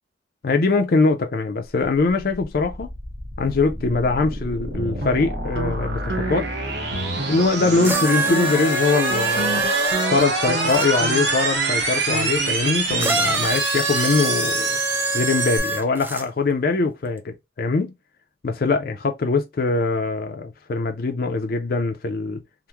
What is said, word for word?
هي دي ممكن نقطة كمان، بس أنا اللي أنا شايفه بصراحة أنشيلوتي ما دعمش ال- الفريق آه، بصفقات اللي هو نقدر نقول فلورنتينو بيريز هو اللي فرض سي- رأيه عليه وفرض سيطرته عليه، فاهمني؟ فما ما عرفش ياخد منه غير امبابي. هو قال لك خد امبابي وكفاية كده، فاهمني؟ بس لا يعني خط الوسط آه، في المدريد ناقص جدا في